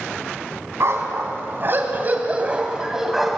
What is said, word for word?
(no speech)